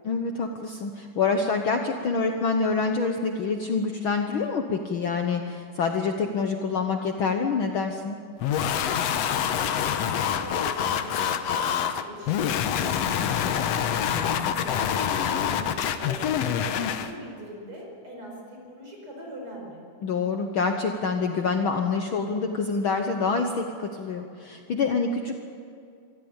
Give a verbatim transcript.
Evet, haklısın. Bu araçlar gerçekten öğretmenle öğrenci arasındaki iletişimi güçlendiriyor mu peki? Yani sadece teknoloji kullanmak yeterli mi? Ne dersin? Bilgi biriktirimi de en az teknoloji kadar önemli. Doğru. Gerçekten de güven ve anlayış olduğunda kızım derse daha istekli katılıyor. Bir de hani küçük